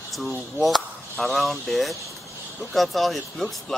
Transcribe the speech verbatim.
to walk around there. Look at how it looks like.